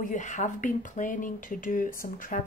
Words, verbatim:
you have been planning to do some travel